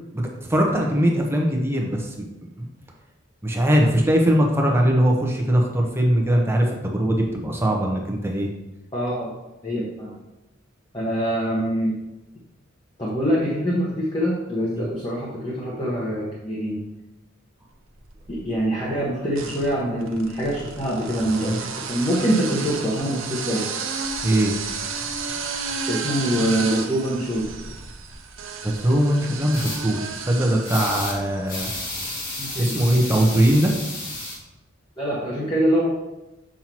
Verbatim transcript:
بج اتفرّجت على كمية أفلام كتير، بس م مش عارف، مش لاقي فيلم أتفرّج عليه اللي هو أخُش كده أختار فيلم كده، أنت عارف التجربة دي بتبقى صعبة إنّك أنت إيه آه، هي فعلًا. آمم طب باقول لك إيه، في فيلم خفيف كده نازل بصراحة فكرته حتى يعني ي يعني حاجة مختلفة شوية عن الحاجة اللي شُفتها قبل كده من ممكن تكون شُفته عشان أنا ما شُفتوش برضه. إيه؟ اسمه The Truman Show. The Truman Show ده ما شُفتوش، تصدّق ده بتاع اسمه إيه، بتاع مصريين ده؟ لا، لأ، بتاع جيم كاري اللي هو